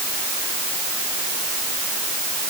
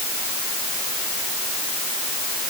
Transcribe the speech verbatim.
(no speech)